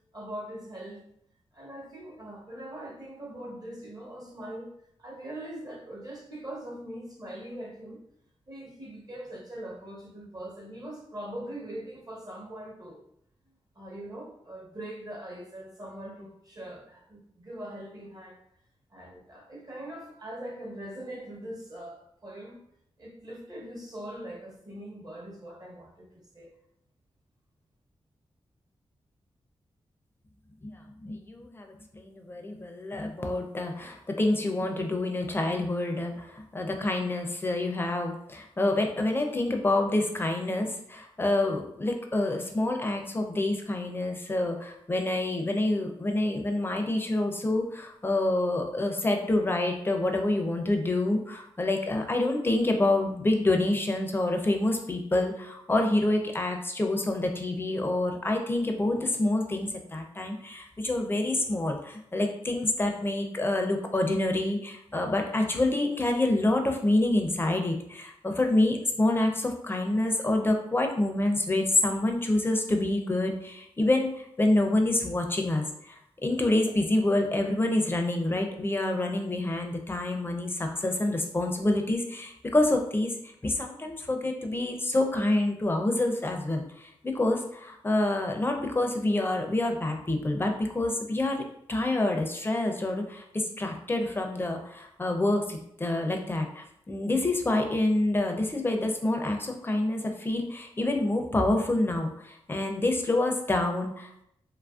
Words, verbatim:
about his health. And I think uh, whenever I think about this, you know, a smile, I realize that just because of me smiling at him, he, he became such an approachable person. He was probably waiting for someone to uh, you know, uh, break the ice and someone to sh- give a helping hand. And uh, it kind of, as I can resonate with this uh, poem, it lifted his soul like a singing bird, is what I wanted to say. Yeah, you have explained very well about uh, the things you want to do in your childhood, uh, the kindness uh, you have. Uh, when, when I think about this kindness, uh, like uh, small acts of this kindness, uh, when I when I when I when my teacher also uh, uh, said to write uh, whatever you want to do, uh, like uh, I don't think about big donations or famous people or heroic acts shows on the T V, or I think about the small things at that time which are very small, like things that make uh, look ordinary uh, but actually carry a lot of meaning inside it. Uh, for me, small acts of kindness or the quiet moments where someone chooses to be good even when no one is watching us. In today's busy world, everyone is running, right? We are running behind the time, money, success, and responsibilities. Because of these, we sometimes forget to be so kind to ourselves as well. Because uh, not because we are we are bad people, but because we are tired, stressed, or distracted from the uh, works uh, like that. This is why, and uh, this is why the small acts of kindness I feel even more powerful now, and they slow us down